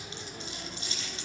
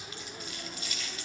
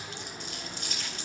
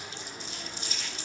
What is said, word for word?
(no speech)